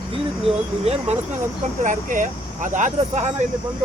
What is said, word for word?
ನೀವೇನು ಮನಸ್ಸಿನಾಗ ಅಂದ್ಕೊಂತೀರ ಅದಕ್ಕೆ ಅದಾದರೂ ಸಹ ನಾವು ಇಲ್ಲಿ ಬಂದು